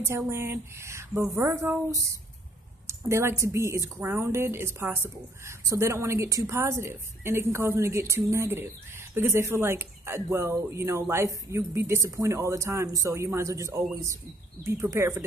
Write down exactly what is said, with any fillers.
tell land. But Virgos, they like to be as grounded as possible. So they don't want to get too positive, and it can cause them to get too negative because they feel like, well, you know, life, you'll be disappointed all the time. So you might as well just always be prepared for